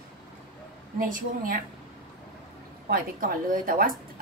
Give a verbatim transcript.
ในช่วงเนี้ยปล่อยไปก่อนเลยแต่ว่า